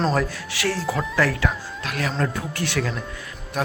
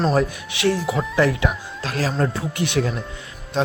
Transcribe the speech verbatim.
হয় সেই ঘরটা এইটা, তাহলে আমরা ঢুকি সেখানে।